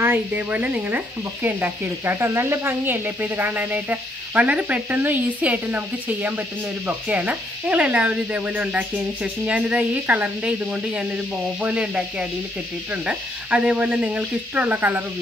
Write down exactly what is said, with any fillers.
ആ ഇതേപോലെ നിങ്ങൾ ബൊക്കെ ഉണ്ടാക്കിയെടുക്കുക കേട്ടോ. നല്ല ഭംഗിയല്ലേ ഇപ്പോൾ ഇത് കാണാനായിട്ട്. വളരെ പെട്ടെന്ന് ഈസി ആയിട്ട് നമുക്ക് ചെയ്യാൻ പറ്റുന്ന ഒരു ബൊക്കെയാണ്. നിങ്ങളെല്ലാവരും ഇതേപോലെ ഉണ്ടാക്കിയതിന് ശേഷം ഞാനിതാ ഈ കളറിൻ്റെ ഇതുകൊണ്ട് ഞാനൊരു ബോ പോലെ ഉണ്ടാക്കി അടിയിൽ കെട്ടിയിട്ടുണ്ട്. അതേപോലെ നിങ്ങൾക്ക് ഇഷ്ടമുള്ള കളർ